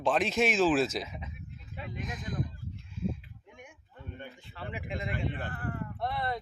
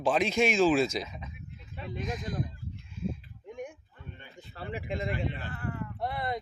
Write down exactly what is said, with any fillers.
বাড়ি খেয়েই দৌড়েছে। সামনে ঠেলে রেখে